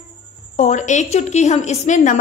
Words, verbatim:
और एक चुटकी हम इसमें नमक